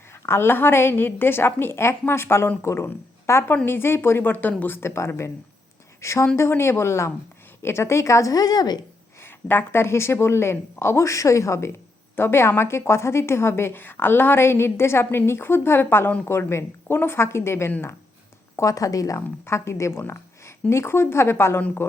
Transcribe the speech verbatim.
আল্লাহর এই নির্দেশ আপনি এক মাস পালন করুন, তারপর নিজেই পরিবর্তন বুঝতে পারবেন। সন্দেহ নিয়ে বললাম, এটাতেই কাজ হয়ে যাবে? ডাক্তার হেসে বললেন, অবশ্যই হবে, তবে আমাকে কথা দিতে হবে আল্লাহর এই নির্দেশ আপনি নিখুঁতভাবে পালন করবেন, কোনো ফাঁকি দেবেন না। কথা দিলাম, ফাঁকি দেব না, নিখুঁতভাবে পালন করব।